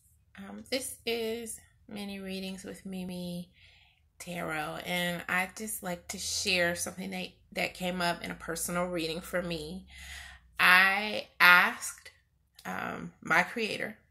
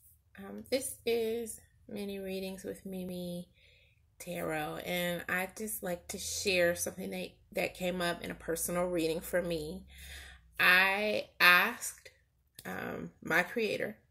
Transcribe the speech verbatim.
Um, this is Mini Readings with Mimi Tarot, and I just like to share something that, that came up in a personal reading for me. I asked um, my creator